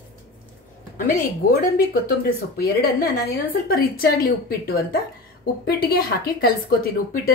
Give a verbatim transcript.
ಆಮೇಲೆ ಈ ಗೋಡಂಬಿ ಕೊತ್ತಂಬರಿ ಸೊಪ್ಪು ಎರಡನ್ನ ನಾನು ಇನ್ನೊಂದ್ ಸ್ವಲ್ಪ ರಿಚ್ ಆಗ್ಲಿ ಉಪ್ಪಿಟ್ಟು ಅಂತ ಉಪ್ಪಿಟ್ಟಿಗೆ ಹಾಕಿ ಕಲ್ಸ್ಕೊತೀನಿ. ಉಪ್ಪಿಟ್ಟು